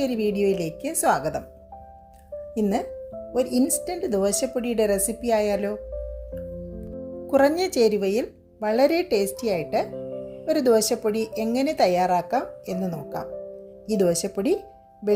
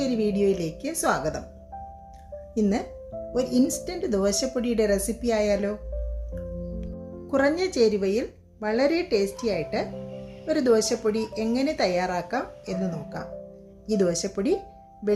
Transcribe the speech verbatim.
ഒരു വീഡിയോയിലേക്ക് സ്വാഗതം. ഇന്ന് ഒരു ഇൻസ്റ്റൻറ്റ് ദോശപ്പൊടിയുടെ റെസിപ്പി ആയാലോ? കുറഞ്ഞ ചേരുവയിൽ വളരെ ടേസ്റ്റി ആയിട്ട് ഒരു ദോശപ്പൊടി എങ്ങനെ തയ്യാറാക്കാം എന്ന് നോക്കാം. ഈ ദോശപ്പൊടി